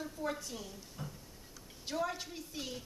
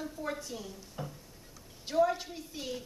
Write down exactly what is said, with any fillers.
fourteen, George received